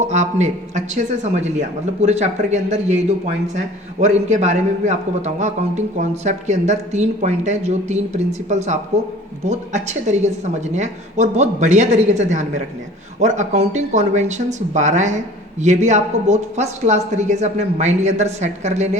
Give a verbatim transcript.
आपने अच्छे से समझ लिया, मतलब पूरे चैप्टर के अंदर यही दो पॉइंट्स हैं और इनके बारे में भी आपको बताऊंगा। अकाउंटिंग कॉन्सेप्ट के अंदर तीन पॉइंट हैं, जो तीन प्रिंसिपल्स आपको बहुत अच्छे तरीके से समझने हैं और बहुत बढ़िया तरीके से ध्यान में रखने हैं। और अकाउंटिंग कन्वेंशंस बारह हैं, ये भी आपको बहुत फर्स्ट क्लास तरीके से अपने माइंड के अंदर सेट कर लेने